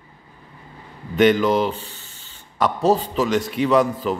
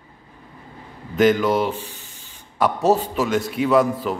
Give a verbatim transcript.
de los apóstoles que iban sobre